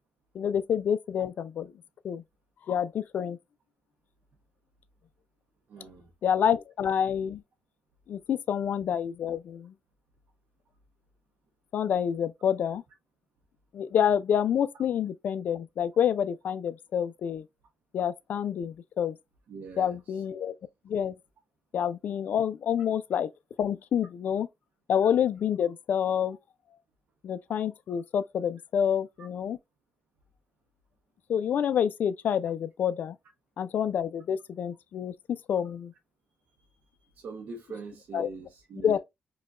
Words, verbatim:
You know, they say dissident and boarding school, they are different. Mm. Their lifestyle, you see someone that is um, someone that is a border, they are they are mostly independent. Like wherever they find themselves, they they are standing because they have Yes. been, yes, they have been all, almost like from kids, you know, they have always been themselves, you know, trying to sort for themselves, you know. So you whenever you see a child that is a border and someone that is a dissident, you see some, Some like, differences. yeah, Yeah.